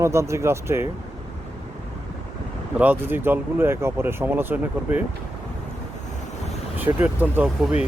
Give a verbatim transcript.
গণতান্ত্রিক রাষ্ট্রে রাজনৈতিক দলগুলো একে অপরের সমালোচনা করবে, সেটি অত্যন্ত খুবই